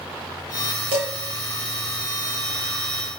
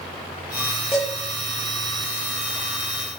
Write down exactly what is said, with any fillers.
(no speech)